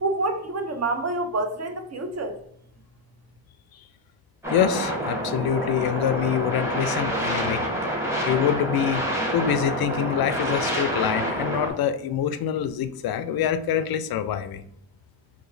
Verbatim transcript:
who won't even remember your birthday in the future. Yes, absolutely. Younger me wouldn't listen anyway. He would be too busy thinking life is a straight line and not the emotional zigzag we are currently surviving.